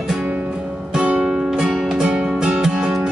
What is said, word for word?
(no speech)